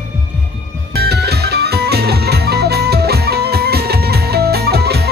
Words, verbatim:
(no speech)